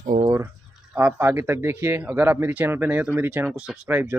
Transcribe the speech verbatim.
और आप आगे तक देखिए। अगर आप मेरी चैनल पे नए हो तो मेरी चैनल को सब्सक्राइब जरूर